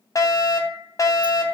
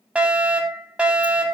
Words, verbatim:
(no speech)